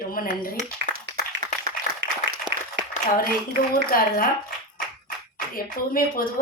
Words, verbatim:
ரொம்ப நன்றி. அவர் எங்கள் ஊருக்காரர் தான். எப்போவுமே பொதுவாக